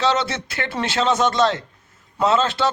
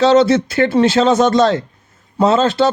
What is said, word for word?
सरकारवरती थेट निशाणा साधला आहे. महाराष्ट्रात